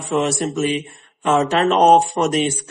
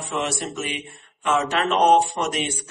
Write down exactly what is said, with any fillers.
uh, simply uh, turned off for the